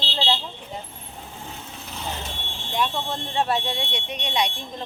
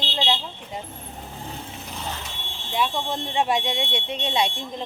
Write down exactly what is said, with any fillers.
দেখো দেখো বন্ধুরা, বাজারে যেতে গিয়ে লাইটিংগুলো